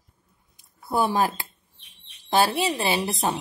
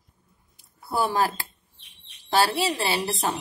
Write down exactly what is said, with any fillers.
homework பாருங்க, இந்த ரெண்டு சம்